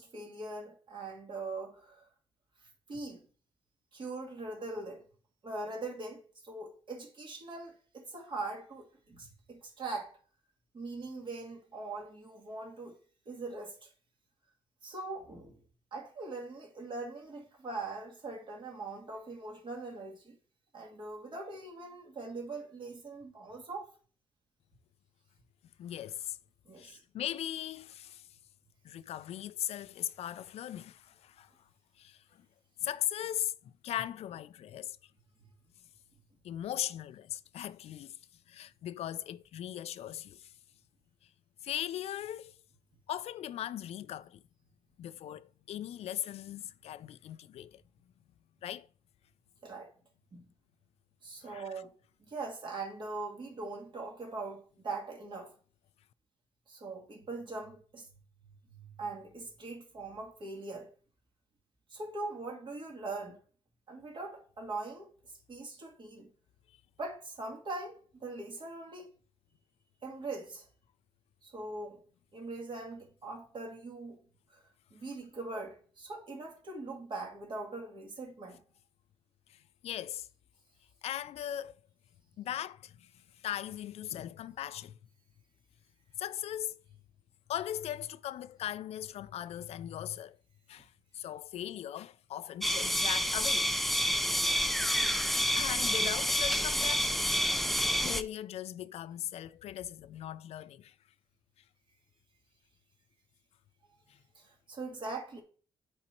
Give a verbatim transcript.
failure and uh, feel cured rather than uh, rather than so educational. It's a hard to ex- extract meaning when all you want to is a rest. So I think learning, learning requires certain amount of emotional energy, and uh, without even valuable lesson bounce off. Yes. Yes. Maybe recovery itself is part of learning. Success can provide rest, emotional rest at least, because it reassures you. Failure often demands recovery before any lessons can be integrated, right? Right. So yes, and uh, we don't talk about that enough. So people jump s- and straight form of failure. So to what do you learn? And without allowing space to heal. But sometimes the lesson only embrace. So embrace and after you we recovered. So enough to look back without a resentment. Yes, and uh, that ties into self compassion. Success always tends to come with kindness from others and yourself. So failure often strips that away. And without self compassion, failure just becomes self criticism, not learning. So exactly.